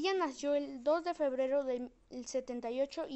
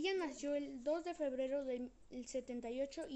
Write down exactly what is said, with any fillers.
Ella nació el dos de febrero del setenta y ocho y